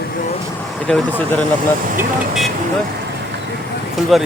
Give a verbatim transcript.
এটা হইতেছে ধরেন আপনার ফুলবাড়ি